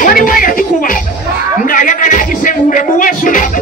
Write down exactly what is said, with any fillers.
wali waya tikuba nga ayagala kisengule muwesula